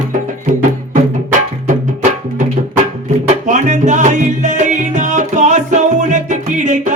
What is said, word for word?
பணந்தா இல்லை நான் பாசம் உனக்கு கிடைக்க